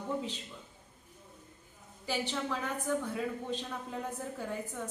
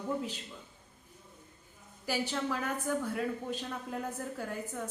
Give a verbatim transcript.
विश्व त्यांच्या मनाचं भरणपोषण आपल्याला जर करायचं